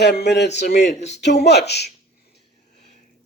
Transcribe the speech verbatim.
ten minutes, I mean, it's too much.